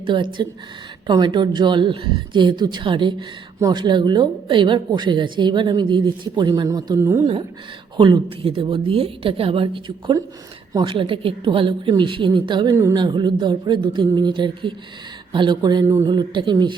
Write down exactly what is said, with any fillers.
দেখতে পাচ্ছেন টমেটোর জল যেহেতু ছাড়ে মশলাগুলো এবার কষে গেছে। এবার আমি দিয়ে দিচ্ছি পরিমাণ মতো নুন আর হলুদ দিয়ে দেবো। দিয়ে এটাকে আবার কিছুক্ষণ মশলাটাকে একটু ভালো করে মিশিয়ে নিতে হবে। নুন আর হলুদ দেওয়ার পরে দু তিন মিনিট আর কি ভালো করে নুন হলুদটাকে মিশিয়ে